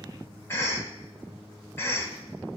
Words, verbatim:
(no speech)